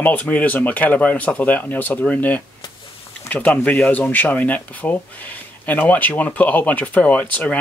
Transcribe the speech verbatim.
multimeters and my calibrator and stuff like that on the other side of the room there, which I've done videos on showing that before. And I actually want to put a whole bunch of ferrites around